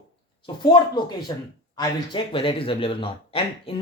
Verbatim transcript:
So fourth location, I will check whether it is available or not. And in